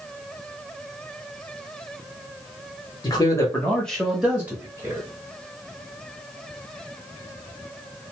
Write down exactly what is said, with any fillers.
It's clear that Bernard Shaw does depict character.